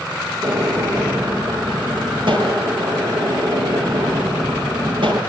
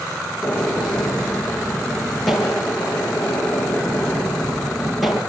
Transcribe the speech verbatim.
(no speech)